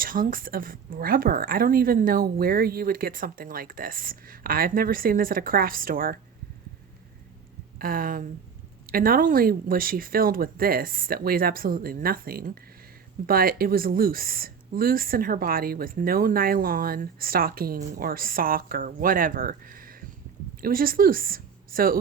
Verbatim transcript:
chunks of rubber. I don't even know where you would get something like this. I've never seen this at a craft store. Um, and not only was she filled with this that weighs absolutely nothing, but it was loose, loose in her body with no nylon stocking or sock or whatever. It was just loose. So it